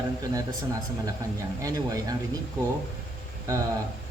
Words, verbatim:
ko na ito sa nasa Malacanang. Anyway, ang rinig ko, uh,